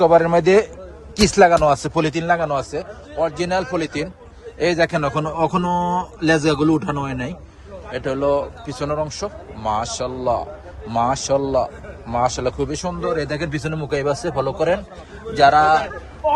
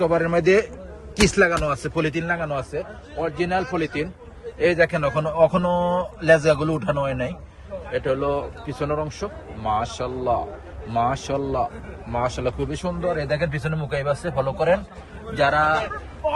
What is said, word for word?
কভারের মধ্যে কিস লাগানো আছে, পলিথিন লাগানো আছে, অরিজিনাল পলিথিন। এই দেখেন এখনো এখনো লেজাগুলো উঠানো হয় নাই। এটা হলো পিছনের অংশ। মাশাআল্লাহ মাশাআল্লাহ মাশাআল্লাহ, খুবই সুন্দর। এই দেখেন পিছনে মুকাইব আছে, ফলো করেন যারা